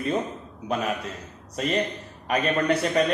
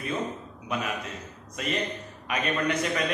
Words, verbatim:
Video बनाते हैं। सही है, आगे बढ़ने से पहले